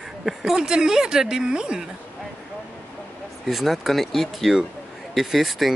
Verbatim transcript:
Gå inte ner där, det är min. He's not gonna eat you. If he's thinking